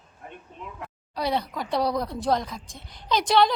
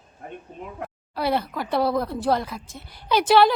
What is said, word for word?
ওই দেখো কর্তাবাবু এখন জল খাচ্ছে। এই চলো